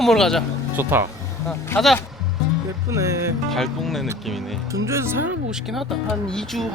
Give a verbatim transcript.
보러 가자. 좋다. 아, 가자. 예쁘네. 달동네 느낌이네. 전주에서 살아보고 싶긴 하다. 한 이 주